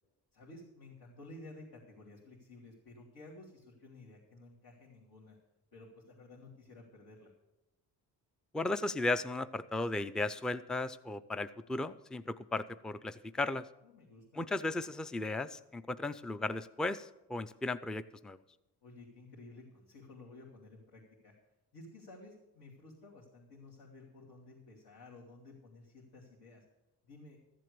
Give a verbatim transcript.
¿Sabes? Me encantó la idea de categorías flexibles, pero ¿qué hago si surge una idea que no encaja en ninguna? Pero pues la verdad no quisiera perderla. Guarda esas ideas en un apartado de ideas sueltas o para el futuro sin preocuparte por clasificarlas. Ah, me gusta. Muchas veces esas ideas encuentran su lugar después o inspiran proyectos nuevos. Oye, qué increíble consejo, lo voy a poner en práctica. Y es que, ¿sabes? Me frustra bastante no saber por dónde empezar o dónde poner ciertas ideas. Dime,